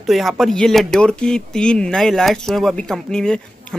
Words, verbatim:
तो यहाँ पर ये लेडोर की तीन नए लाइट्स जो है वो अभी कंपनी में